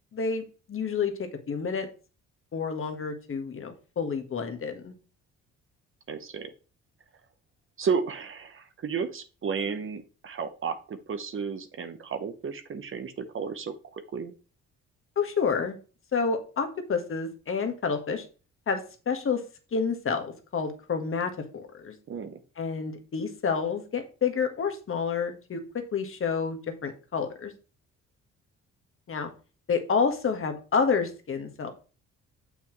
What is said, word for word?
They usually take a few minutes or longer to, you know, fully blend in. I see. So, could you explain how octopuses and cuttlefish can change their color so quickly? Oh, sure. So, octopuses and cuttlefish have special skin cells called chromatophores. Hmm, And these cells get bigger or smaller to quickly show different colors. Now, they also have other skin cells